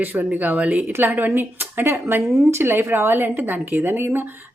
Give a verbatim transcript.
ఈశ్వరుని కావాలి, ఇట్లాంటివన్నీ అంటే మంచి లైఫ్ రావాలి అంటే దానికి ఏదైనా